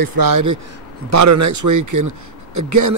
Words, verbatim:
Friday, Barrow next week, and again